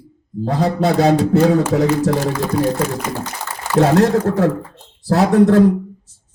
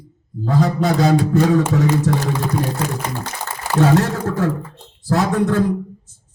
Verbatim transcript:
మహాత్మా గాంధీ పేరును తొలగించలేరని చెప్పి నేను హెచ్చరిస్తున్నా. ఇలా అనేక కుట్రలు స్వాతంత్రం